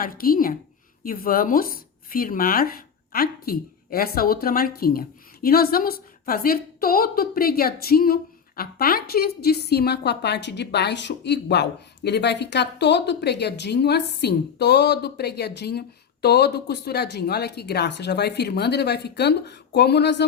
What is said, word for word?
marquinha e vamos firmar aqui, essa outra marquinha. E nós vamos fazer todo pregueadinho, a parte de cima com a parte de baixo igual. Ele vai ficar todo pregueadinho assim, todo pregueadinho, todo costuradinho. Olha que graça, já vai firmando, ele vai ficando como nós vamos